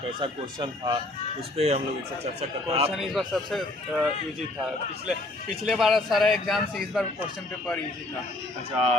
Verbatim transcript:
कैसा क्वेश्चन था उस पर हम लोग एक साथ चर्चा करते हैं। क्वेश्चन इस बार सबसे इजी था, पिछले पिछले बार सारा एग्जाम से इस बार क्वेश्चन पेपर इजी था। अच्छा।